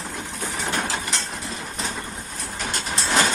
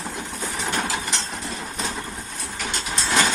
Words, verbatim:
(no speech)